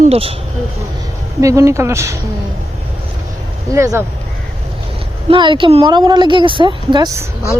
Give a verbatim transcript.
সুন্দর বেগুনি কালার। লে যাও না, একে মরা মরা লেগে গেছে গাছ। ভালো